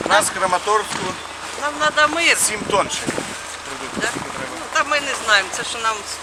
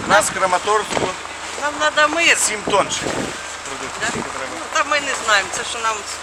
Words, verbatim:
У нас в Краматорську нам треба мир. сім тонн ще продуктів. Да? Ну, та ми не знаємо, це що нам